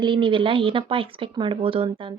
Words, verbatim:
ಅಲ್ಲಿ ನೀವೆಲ್ಲ ಏನಪ್ಪ ಎಕ್ಸ್ಪೆಕ್ಟ್ ಮಾಡ್ಬೋದು ಅಂತ